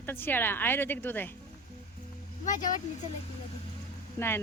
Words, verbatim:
आता शाळा आयुर्वेदिक दूध आहे माझ्या वाटणीचं नाही